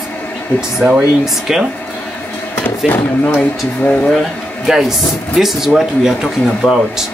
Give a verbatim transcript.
It's a weighing scale. I think you know it very well. Guys, this is what we are talking about.